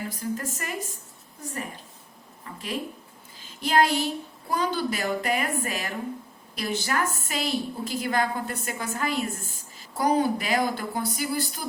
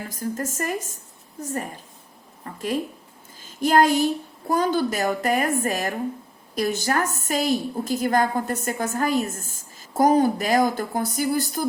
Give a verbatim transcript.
menos trinta e seis, zero, ok? E aí, quando o delta é zero, eu já sei o que, que vai acontecer com as raízes. Com o delta, eu consigo estudar